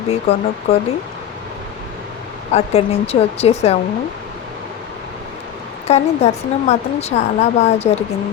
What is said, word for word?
ఇవి కొనుక్కొని అక్కడి నుంచి వచ్చేసాము. కానీ దర్శనం మాత్రం చాలా బాగా జరిగింది.